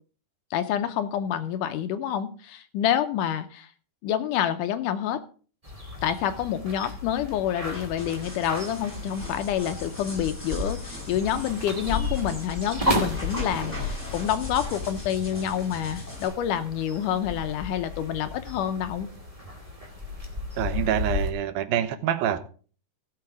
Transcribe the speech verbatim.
Tại sao nó không công bằng như vậy, đúng hông? Nếu mà giống nhau là phải giống nhau hết, tại sao có một nhóm mới vô lại được như vậy liền ngay từ đầu, nó hông hông phải đây là sự phân biệt giữa giữa nhóm bên kia với nhóm của mình hả? Nhóm của mình cũng làm, cũng đóng góp vô công ty như nhau mà, đâu có làm nhiều hơn hay là là hay là tụi mình làm ít hơn đâu. Rồi hiện tại là bạn đang thắc mắc là